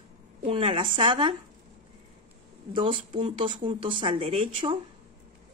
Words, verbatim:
una lazada, dos puntos juntos al derecho,